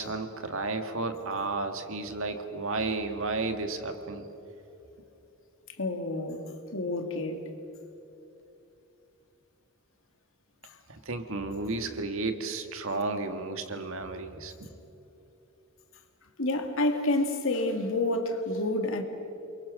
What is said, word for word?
son cry for hours. He's like, why, why this happened? Oh, poor kid. I think movies create strong emotional memories. Yeah, I can say both good and